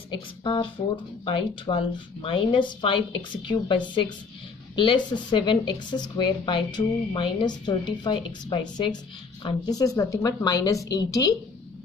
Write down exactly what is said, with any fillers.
x power four by twelve minus five x cube by six plus seven x square by two minus thirty-five x by six, and this is nothing but minus eighty